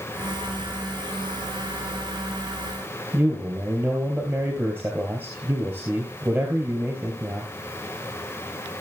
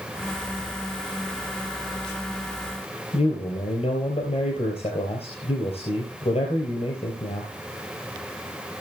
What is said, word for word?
You will marry no one but merry birds at last, you will see, whatever you may think now.